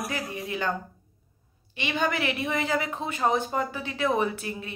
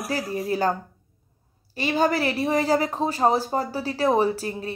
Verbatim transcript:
দিয়ে দিলাম। এইভাবে রেডি হয়ে যাবে খুব সহজ পদ্ধতিতে ওল চিংড়ি।